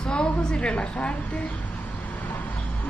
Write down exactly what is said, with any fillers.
ojos y relajarte.